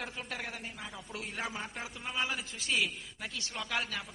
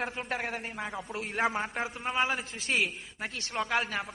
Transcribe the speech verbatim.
మాట్లాడుతుంటారు కదండి. నాకు అప్పుడు ఇలా మాట్లాడుతున్న వాళ్ళని చూసి నాకు ఈ శ్లోకాలు జ్ఞాపకం